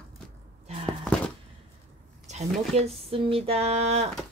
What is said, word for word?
자, 잘 먹겠습니다.